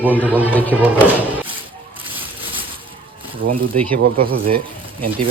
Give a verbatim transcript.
বন্ধু বন্ধু দেখে বলতেছে বন্ধু দেখে বলতেছে যে অ্যান্টিবায়োটিক